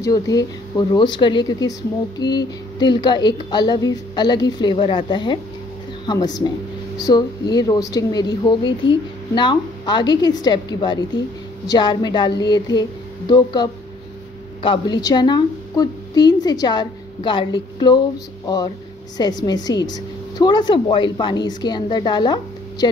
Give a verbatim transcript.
जो थे वो रोस्ट कर लिए, क्योंकि स्मोकी तिल का एक अलग ही अलग ही फ्लेवर आता है हमस में। सो ये रोस्टिंग मेरी हो गई थी। नाउ आगे के स्टेप की बारी थी। जार में डाल लिए थे दो कप काबुली चना, कुछ तीन से चार गार्लिक क्लोव्स और सेसमे सीड्स। थोड़ा सा बॉयल पानी इसके अंदर डाला